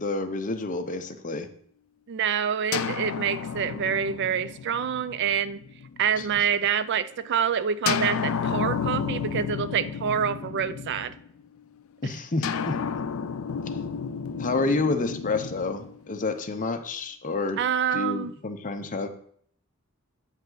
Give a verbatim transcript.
the residual, basically. No, it, it makes it very, very strong. And as my dad likes to call it, we call that the tar coffee because it'll take tar off a roadside. How are you with espresso? Is that too much? Or um, do you sometimes have...